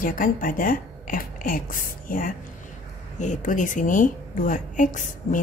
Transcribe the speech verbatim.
kerjakan pada f(x) ya, yaitu di sini dua x minus